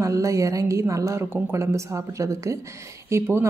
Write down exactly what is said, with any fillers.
நல்லா இறங்கி நல்லாயிருக்கும் குழம்பு சாப்பிட்றதுக்கு. இப்போது